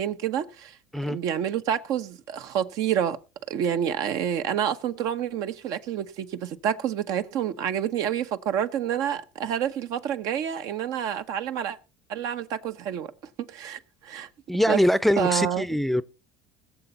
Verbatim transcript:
كده اهم. بيعملوا تاكوز خطيرة يعني آه، انا اصلا طول عمري ماليش في الاكل المكسيكي، بس التاكوز بتاعتهم عجبتني قوي، فقررت ان انا هدفي الفترة الجاية ان انا اتعلم على الاقل اعمل تاكوز حلوة. يعني بس الأكل ف المكسيكي